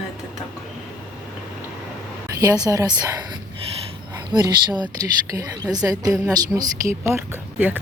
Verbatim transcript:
Так. Я зараз вирішила трішки зайти в наш міський парк. Як